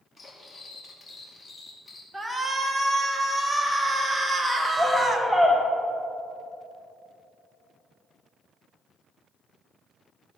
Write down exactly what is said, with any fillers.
(no speech)